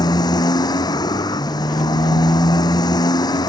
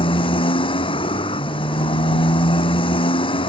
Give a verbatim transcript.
(no speech)